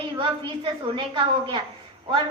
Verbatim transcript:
युवा फिर से सोने का हो गया और